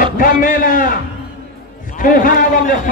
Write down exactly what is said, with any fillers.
Pamela, Kuhana